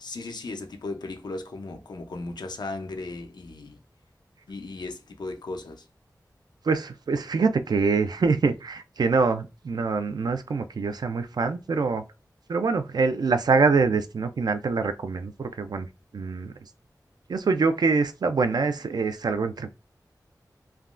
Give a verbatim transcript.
Sí, sí, sí, este tipo de películas como, como con mucha sangre y, y, y este tipo de cosas. Pues, pues fíjate que, que no, no, no es como que yo sea muy fan, pero, pero bueno, el- la saga de Destino Final te la recomiendo porque, bueno, mm, es- pienso yo que es la buena, es, es algo entre